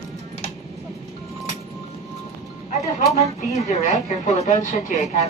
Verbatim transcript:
At the home on, please direct your full attention to your cabin.